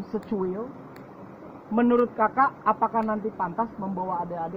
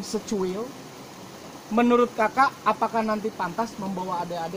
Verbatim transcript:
secuil. Menurut kakak, apakah nanti pantas membawa adik-adik